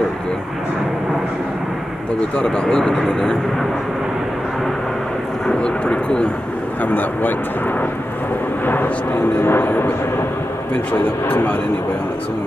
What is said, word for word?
There we go. Although we thought about leaving it in there. It would look pretty cool having that white stand in there, but eventually that will come out anyway on its own.